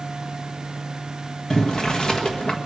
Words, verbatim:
(no speech)